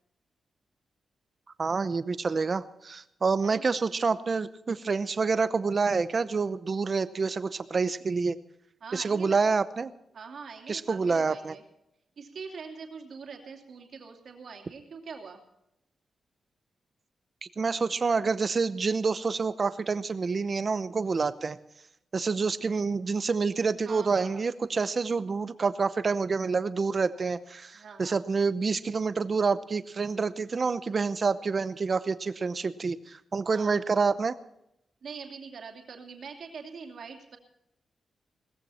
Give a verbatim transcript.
हाँ, ये भी चलेगा। और मैं क्या सोच रहा हूँ, अपने कोई फ्रेंड्स वगैरह को बुलाया है क्या जो दूर रहती हो, ऐसे कुछ सरप्राइज के लिए? हाँ किसी को आएंगे ना। बुलाया है आपने? हाँ हाँ आएंगे, किसको काफी लोग बुलाया आपने? आएंगे। इसके ही फ्रेंड्स है, कुछ दूर रहते हैं, स्कूल के दोस्त है, वो आएंगे। क्यों, क्या हुआ? क्योंकि मैं सोच रहा हूँ, अगर जैसे जिन दोस्तों से वो काफी टाइम से मिली नहीं है ना, उनको बुलाते हैं। जैसे जो उसकी जिनसे मिलती रहती है वो हाँ तो हाँ आएंगी, और कुछ ऐसे जो दूर का, काफी टाइम हो गया मिला हुए, दूर रहते हैं। हाँ जैसे हाँ। अपने बीस किलोमीटर दूर आपकी एक फ्रेंड रहती थी ना, उनकी बहन से आपकी बहन की काफी अच्छी फ्रेंडशिप थी। उनको हाँ इनवाइट करा आपने? नहीं, अभी नहीं करा, अभी करूंगी। मैं क्या कह रही थी, इनवाइट्स